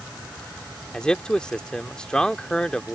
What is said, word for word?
As if to assist him, a strong current of